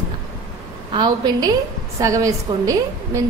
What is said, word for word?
ఆవు పిండి సగం వేసుకోండి, మెంతి